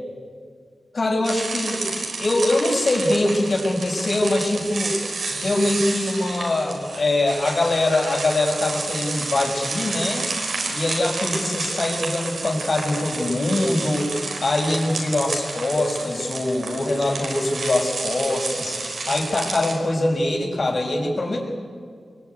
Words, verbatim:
Cara, eu acho que... Eu, eu não sei bem o que, que aconteceu, mas tipo... Eu meio que uma... É, a galera a galera tava querendo invadir, né? E aí a polícia saiu dando pancada em todo mundo. Aí ele virou as costas, o, o Renato Russo virou as costas. Aí tacaram coisa nele, cara, e ele prometeu.